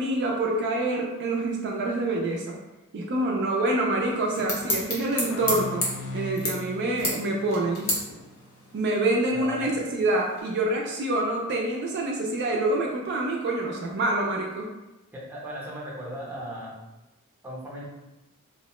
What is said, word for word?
amiga por caer en los estándares de belleza. Y es como, no, bueno, marico, o sea, si este es el entorno en el que a mí me, me ponen, me venden una necesidad y yo reacciono teniendo esa necesidad y luego me culpan a mí, coño, no seas malo, marico. Bueno, eso me recuerda a, a un familiar